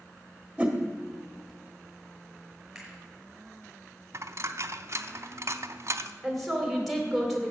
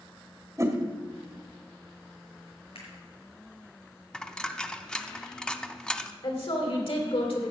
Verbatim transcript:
And so you did go to the